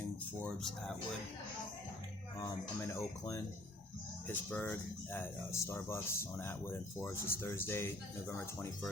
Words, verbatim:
Forbes Atwood. Um, I'm in Oakland, Pittsburgh at uh, Starbucks on Atwood and Forbes. This Thursday, November twenty-first.